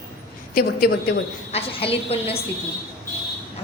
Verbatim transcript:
ते बघ ते बघ ते बघ अशी हालीत पण नसते ती.